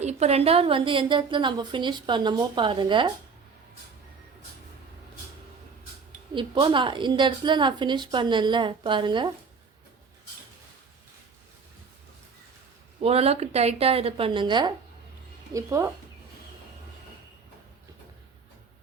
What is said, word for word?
இப்போ ரெண்டாவது வந்து எந்த இடத்துல நம்ம ஃபினிஷ் பண்ணமோ பாருங்கள். இப்போது நான் இந்த இடத்துல நான் ஃபினிஷ் பண்ணல பாருங்கள். ஓரளவுக்கு டைட்டாக இது பண்ணுங்கள். இப்போது